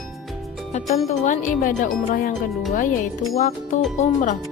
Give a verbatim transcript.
Ketentuan ibadah umroh yang kedua yaitu waktu umroh.